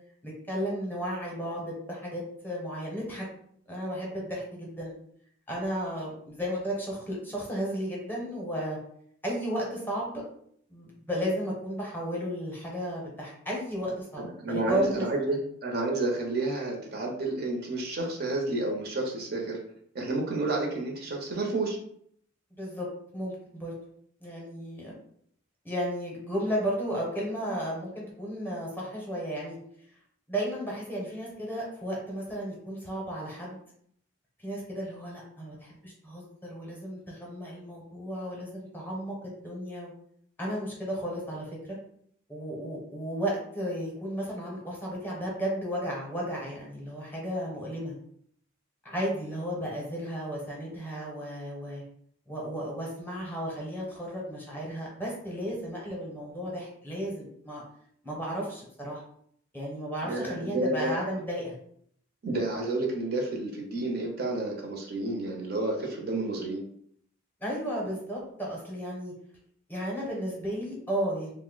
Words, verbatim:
نتكلّم، نوعّي بعض بحاجات معيّنة، نضحك، أنا باحب الضحك جدًا. أنا زي ما قُلت لك شخ شخص هزلي جدًا، وأي وقت صعب ب لازم أكون باحوّله لحاجة بتضحّك، أي وقت صعب أنا أنا عايز أنا regardless. عايز أنا عايز أخلّيها تتعدّل، أنتِ مش شخص هزلي أو مش شخص ساخر، إحنا ممكن نقول عليكِ إن أنتِ شخص فرفوش. بالضبط، ممكن برضه. يعني يعني جملة برضه أو كلمة ممكن تكون صح شوية، يعني دايمًا باحس يعني في ناس كده في وقت مثلًا يكون صعب على حد، في ناس كده اللي هو لأ، ما بتحبش تهزر ولازم تغمّق الموضوع ولازم تعمّق الدنيا و أنا مش كده خالص على فكرة، و و ووقت يكون مثلًا عن واحدة صاحبتي عندها بجد وجع، وجع يعني اللي هو حاجة مؤلمة، عادي اللي هو باآذرها واساندها و و و و واسمعها واخلّيها تخرّج مشاعرها، بس لازم أقلب الموضوع ضحك، لازم، ما ما باعرفش بصراحة، يعني ما باعرفش ده أخلّيها تبقى ده قاعدة متضايقة. ده عايز أقول لِك إن ده في ال في الدي إن إيه بتاعنا كمصريين، يعني اللي هو خفة دم المصريين. أيوه بالضبط، أصل يعني يعني أنا بالنسبة لي آه، ي